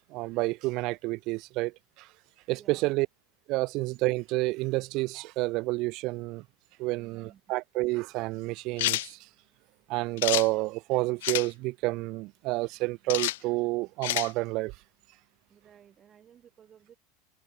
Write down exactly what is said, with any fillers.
uh, by human activities, right? Especially uh, since the inter- industries uh, revolution, when factories and machines and uh, fossil fuels become uh, central to a modern life. Right, and I think because of this